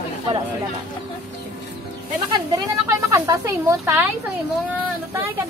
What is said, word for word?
Wala sila na. Tay makan, diri na lang kayo makanta sa imo, tay. Sa imo nga, ano tay?